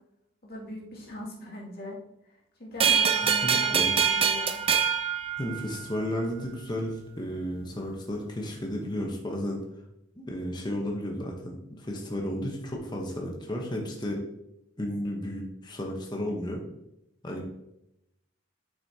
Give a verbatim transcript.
O da büyük bir şans bence. Çünkü yani festivallerde de güzel e, sanatçıları keşfedebiliyoruz. Bazen e, şey olabiliyor zaten. Festival olduğu için çok fazla sanatçı var. Hepsi de ünlü büyük sanatçılar olmuyor. Hani